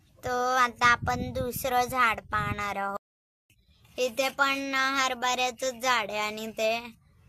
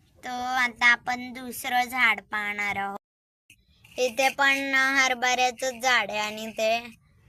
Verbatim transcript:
तो आता आपण दुसरं झाड पाहणार आहोत. इथे पण हरभऱ्याचं झाड आहे आणि ते